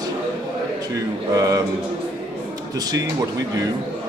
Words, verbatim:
to um, to see what we do